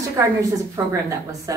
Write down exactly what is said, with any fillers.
Master Gardeners is a program that was set